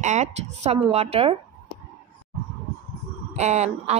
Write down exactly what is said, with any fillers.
add some water, and I